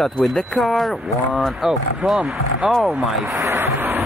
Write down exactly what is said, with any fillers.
Shot with the car. One. Oh, come. Oh my.